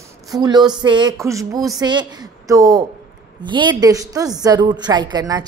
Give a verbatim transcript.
फूलों से, खुशबू से, तो ये डिश तो ज़रूर ट्राई करना